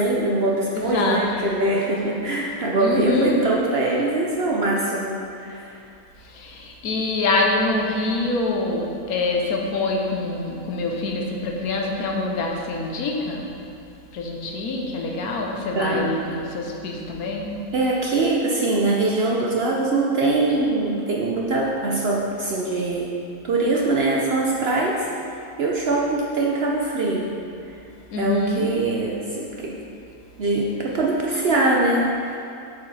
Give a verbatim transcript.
Meu irmão disse, pode, né? Porque né? Agora uhum. Então pra eles isso é o máximo. E aí no Rio, é, se eu for com, com meu filho assim pra criança, tem algum lugar que você indica pra gente ir, que é legal? Você vai com seus filhos também? É, aqui, assim, na região dos lagos não tem, tem muita ação assim, de turismo, né? São as praias e o shopping que tem em Cabo Frio. É uhum. o que, assim, de, pra poder passear, né?